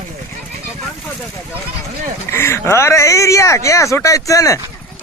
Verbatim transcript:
અરે એ રહ્યા ક્યાં છૂટાય છે ને